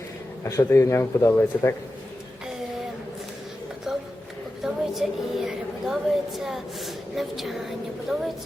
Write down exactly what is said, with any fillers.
А що тобі в ньому подобається, так? Е, подобається ігри, подобається навчання, подобається